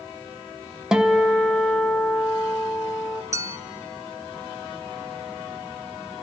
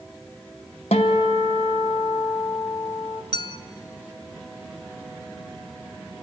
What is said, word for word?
(no speech)